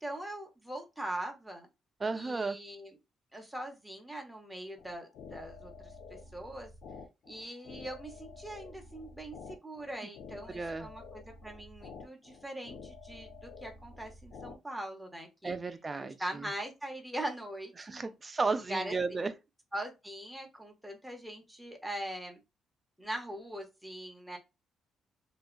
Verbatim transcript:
Então eu voltava, Aham. e eu sozinha no meio da das outras pessoas, e eu me sentia ainda assim bem segura, então isso foi Segura. uma coisa para mim muito diferente de do que acontece em São Paulo, né, É que eu verdade. jamais sairia à noite em lugar Sozinha, assim, né. sozinha com tanta gente, eh, na rua assim, né.